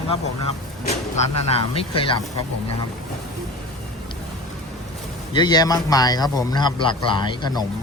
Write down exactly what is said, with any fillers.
ครับผมนะครับร้านนานาไม่เคยหลับครับผมนะครับเยอะแยะมากมายครับผมนะครับหลากหลายขนม